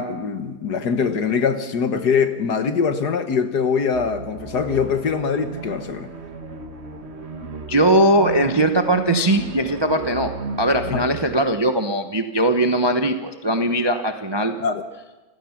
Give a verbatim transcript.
la gente de Latinoamérica, si uno prefiere Madrid y Barcelona, y yo te voy a confesar que yo prefiero Madrid que Barcelona. Yo en cierta parte sí y en cierta parte no. A ver, al final es que claro, yo como vi- llevo viviendo en Madrid pues toda mi vida, al final... Claro.